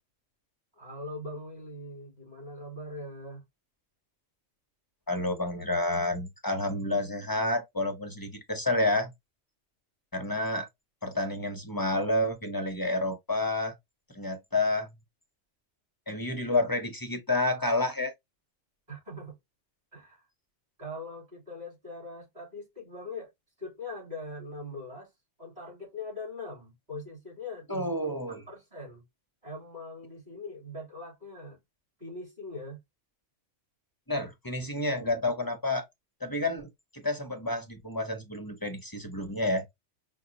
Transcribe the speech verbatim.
Halo Bang Willy, gimana kabar ya? Halo Bang Jeran, Alhamdulillah sehat walaupun sedikit kesel ya karena pertandingan semalam final Liga Eropa ternyata M U di luar prediksi kita kalah ya. Kalau kita lihat secara statistik Bang ya, shootnya ada enam belas, on targetnya ada enam, posisinya tujuh puluh empat Tuh, persen. Emang di sini bad luck-nya finishing ya. benar finishingnya nggak tahu kenapa. Tapi kan kita sempat bahas di pembahasan sebelum diprediksi sebelumnya ya.